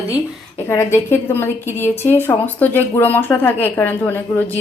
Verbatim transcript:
যদি এখানে দেখে তোমাদের কি দিয়েছি, সমস্ত যে গুঁড়ো মশলা থাকে এখানে ধনে গুঁড়ো,